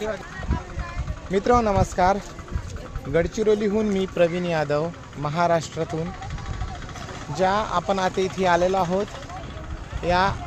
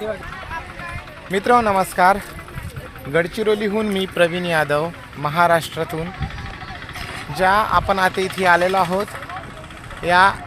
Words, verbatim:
मित्रांनो नमस्कार, गडचिरोलीहून मी प्रवीण यादव महाराष्ट्रातून. ज्या आपण आता इथे आलेलो आहोत या